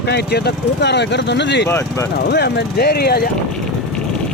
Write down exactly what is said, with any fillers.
કઈ ચેતક ઉતારો કરતો નથી. બસ બસ હવે અમે જઈ રહ્યા છીએ